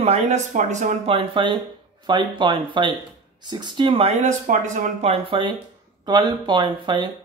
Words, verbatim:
minus forty-seven point five, five point five. sixty minus forty-seven point five, twelve point five.